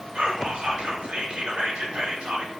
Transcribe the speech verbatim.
Robots are completely erased in many times.